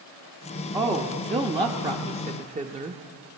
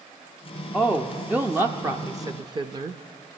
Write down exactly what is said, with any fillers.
"Oh, you'll love Froppy," said the fiddler.